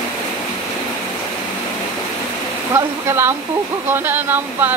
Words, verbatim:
Kalau pakai lampu kok kau nak nampak.